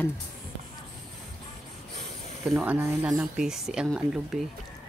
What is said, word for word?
Punuan na nila ng P C ang Anlubi.